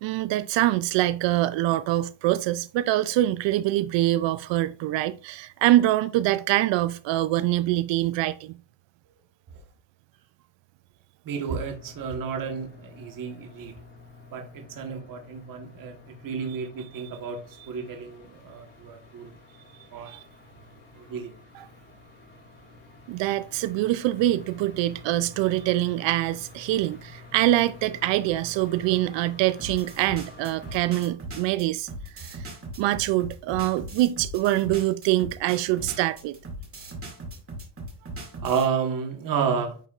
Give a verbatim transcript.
Mm, that sounds like a lot of process, but also incredibly brave of her to write. I'm drawn to that kind of uh, vulnerability in writing. Me too. It's uh, not an easy read, but it's an important one. Uh, it really made me think about storytelling uh, to a tool for healing. That's a beautiful way to put it, uh, storytelling as healing. I like that idea. So, between uh, Ted Ching and uh, Carmen Maris Machud, uh, which one do you think I should start with? Um, uh,